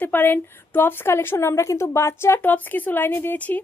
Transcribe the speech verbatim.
পারেন। Tops collection আমরা কিন্তু বাচ্চা টপস কিছু লাইনে দিয়েছি।